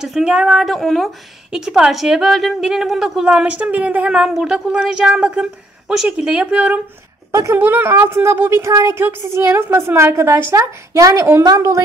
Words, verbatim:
sünger vardı. Onu iki parçaya böldüm. Birini bunda kullanmıştım. Birini de hemen burada kullanacağım. Bakın bu şekilde yapıyorum. Bakın bunun altında bu bir tane kök sizi yanıltmasın arkadaşlar. Yani ondan dolayı